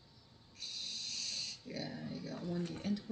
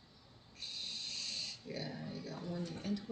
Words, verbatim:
Yeah, you got one. And